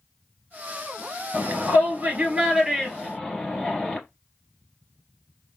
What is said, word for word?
Hold the humanities!